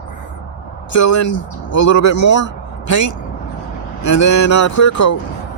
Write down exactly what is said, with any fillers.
fill in a little bit more, paint, and then uh, clear coat.